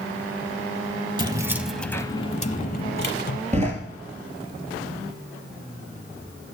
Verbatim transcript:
(no speech)